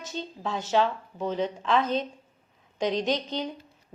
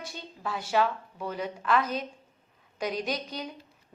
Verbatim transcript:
भाषा बोलत आहेत तरी देखील